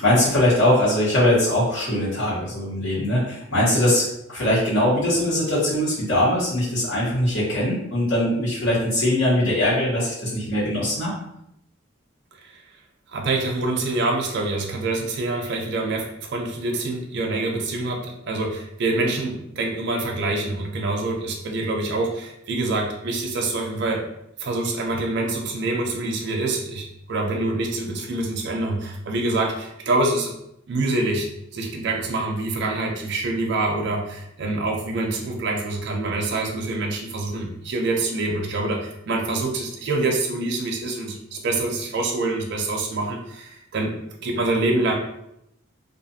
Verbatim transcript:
Meinst du vielleicht auch, also ich habe jetzt auch schöne Tage so im Leben, ne? Meinst du, dass vielleicht genau wieder so eine Situation ist wie damals und ich das einfach nicht erkenne und dann mich vielleicht in zehn Jahren wieder ärgere, dass ich das nicht mehr genossen habe? Abhängig davon, wo du in zehn Jahren bist, glaube ich. Es kann sein, dass in zehn Jahren vielleicht wieder mehr Freunde zu dir ziehen, ihr eine längere Beziehung habt. Also wir Menschen denken immer an Vergleichen und genauso ist bei dir, glaube ich, auch. Wie gesagt, wichtig ist, dass du auf jeden Fall versuchst, einmal den Moment so zu nehmen und zu genießen, wie er ist. Ich, oder wenn du nichts willst, viel müssen zu ändern. Aber wie gesagt, ich glaube, es ist mühselig, sich Gedanken zu machen, wie die Vergangenheit, wie schön die war oder ähm, auch wie man die Zukunft beeinflussen kann. Weil eines Tages müssen wir Menschen versuchen, hier und jetzt zu leben. Und ich glaube, da, man versucht es hier und jetzt zu genießen, wie es ist und das Beste sich rauszuholen und das Beste auszumachen, dann geht man sein Leben lang